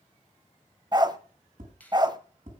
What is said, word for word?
(no speech)